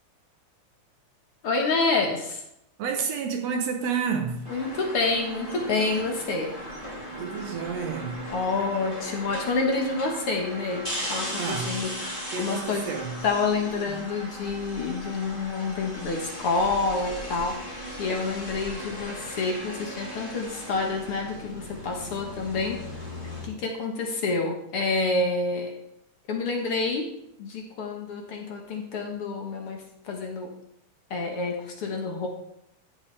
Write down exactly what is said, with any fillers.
Oi, Inês. Oi, Cintia, como é que você tá? Muito bem, muito bem, e você? Tudo jóia. Ótimo, ótimo. Eu lembrei de você, Inês. Falar com Ah, você o que umas coisas. aconteceu? Tava lembrando de, de um, um tempo da escola e tal. E eu lembrei de você, que você tinha tantas histórias, né, do que você passou também. O que que aconteceu? É, eu me lembrei de quando eu tentando, tentando minha mãe fazendo, é, é, costurando roupa.